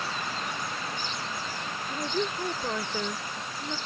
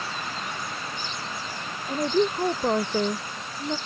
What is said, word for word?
And I do hope, Arthur, no